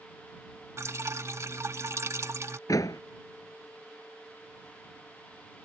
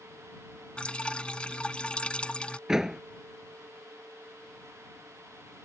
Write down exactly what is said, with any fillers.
(no speech)